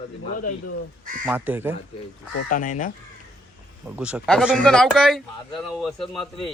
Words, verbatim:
माती आहे का? पोटा नाही ना, बघू शकता. काका तुमचं नाव काय? माझं नाव वसंत म्हात्रे.